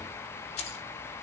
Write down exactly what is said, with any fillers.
(no speech)